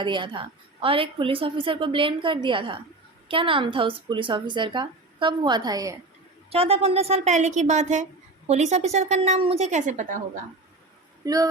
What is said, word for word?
दिया था और एक पुलिस ऑफिसर को ब्लेम कर दिया था। क्या नाम था उस पुलिस ऑफिसर का? कब हुआ था ये? चौदह पंद्रह साल पहले की बात है। पुलिस ऑफिसर का नाम मुझे कैसे पता होगा? लो